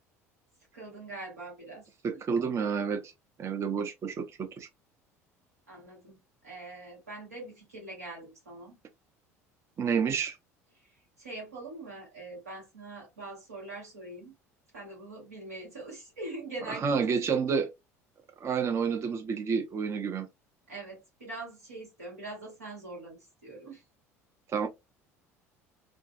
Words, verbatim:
Sıkıldın galiba biraz. Sıkıldım ya, evet. Evde boş boş otur otur. Anladım. Ee, ben de bir fikirle geldim sana. Neymiş? Şey yapalım mı? Ee, ben sana bazı sorular sorayım. Sen de bunu bilmeye çalış. Genel Aha, kültür. geçen de aynen oynadığımız bilgi oyunu gibi. Evet, biraz şey istiyorum. Biraz da sen zorlan istiyorum. Tamam.